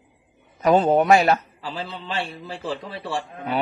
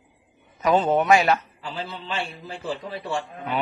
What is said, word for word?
ถ้าผมบอกว่าไม่ละเอาไม่ไม่ไม่ตรวจก็ไม่ตรวจ